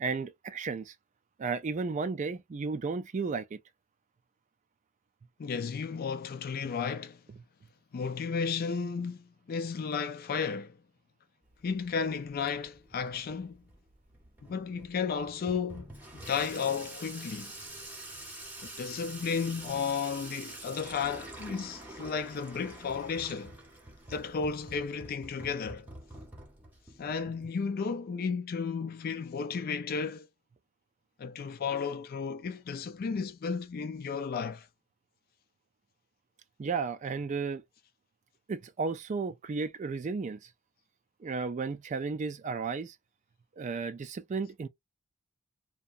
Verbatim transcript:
and actions, uh, even one day you don't feel like it. Yes, you are totally right. Motivation is like fire. It can ignite action, but it can also die out quickly. Discipline, on the other hand, is like the brick foundation that holds everything together. And you don't need to feel motivated uh, to follow through if discipline is built in your life. Yeah, and uh, it's also create resilience. Uh, when challenges arise, uh, disciplined